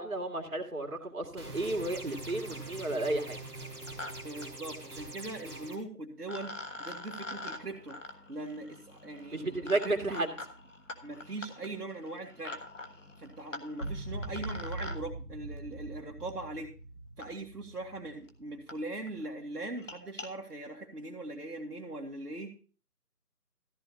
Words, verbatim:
هو مش عارف هو الرقم اصلا ايه ورايح لفين ومنين ولا لاي حاجه. بالظبط، عشان كده البنوك والدول ضد فكره الكريبتو، لان يعني مش بتتباك لحد، مفيش اي نوع من انواع التراك، فانت مفيش نوع اي نوع من انواع المراقبه الرقابه عليه، فاي فلوس رايحه من من فلان لعلان محدش يعرف هي راحت منين ولا جايه منين ولا ليه.